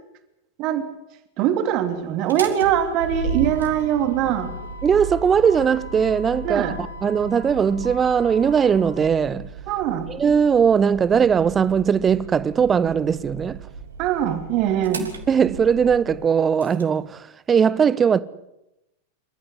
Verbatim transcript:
なん、どういうことなんでしょうね。親にはあんまり言えないような、いや、そこまでじゃなくて、なんか、ね、あの、例えばうちはあの犬がいるので、うん、犬をなんか誰がお散歩に連れて行くかっていう当番があるんですよね。うん、ええ、ええ、でそれでなんかこう、あの、え、やっぱり今日は